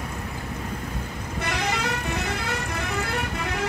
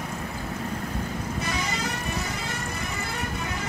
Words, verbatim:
(no speech)